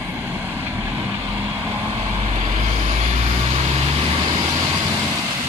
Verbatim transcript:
(no speech)